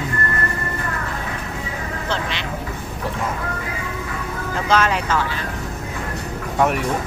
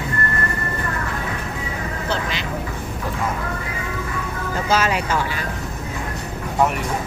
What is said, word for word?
กดไหมกดออกแล้วก็อะไรต่อนะเกาหลี